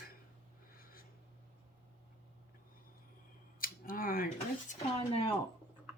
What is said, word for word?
All right, let's find out